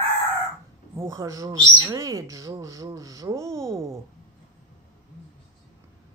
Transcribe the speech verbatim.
Муха жужжит, жу-жу-жу.